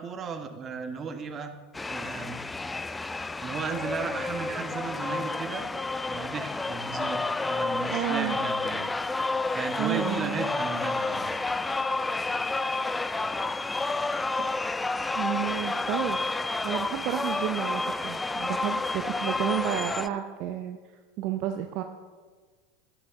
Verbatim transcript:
كوره اللي هو ايه بقى، اللي هو انزل انا اكمل فيه زمن زمان كده ضحك وهزار مش فاهم بجد يعني. كانت الهوايه دي لغايه كويس. انا بحب اروح الجيم على فكره، بحب كنت زمان بلعب جمباز ايقاع.